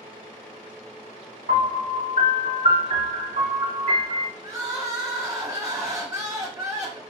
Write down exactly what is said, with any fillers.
(no speech)